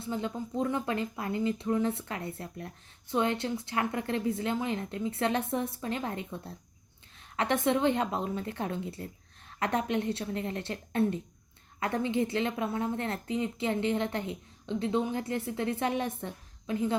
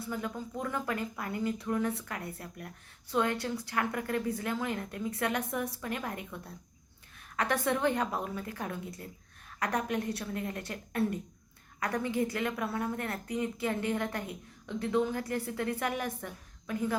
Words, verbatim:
मधलं पण पूर्णपणे पाणी निथळूनच काढायचं आपल्याला. सोया चंक्स छान प्रकारे भिजल्यामुळे ना ते मिक्सरला सहजपणे बारीक होतात. आता सर्व ह्या बाउलमध्ये काढून घेतलेत. आता आपल्याला ह्याच्यामध्ये घालायचे आहेत अंडी. आता मी घेतलेल्या प्रमाणामध्ये ना तीन इतकी अंडी घालत आहे. अगदी दोन घातली असती तरी चाललं असतं, पण ही